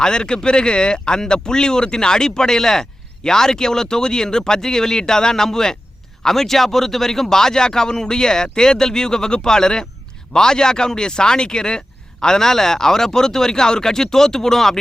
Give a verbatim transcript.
அதற்கு பிறகு அந்த புள்ளி விவரத்தின் அடிப்படையில் யாருக்கு எவ்வளோ தொகுதி என்று பத்திரிகை வெளியிட்டால் தான் நம்புவேன். அமித்ஷா பொறுத்த வரைக்கும் பாஜகவினுடைய தேர்தல் வியூக வகுப்பாளர், பாஜகவினுடைய சாணிக்கர். அதனால் அவரை பொறுத்த வரைக்கும் அவர் கட்சி தோற்று போடும் அப்படி